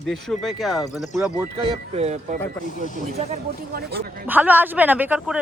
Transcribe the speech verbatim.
দেড়শো রুপয়ে क्या मतलब पूरा बोट का या ভালো আসবে না বেকার করে